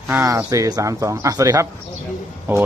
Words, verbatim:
ห้าสี่สามสองอ่ะสวัสดีครับโอ้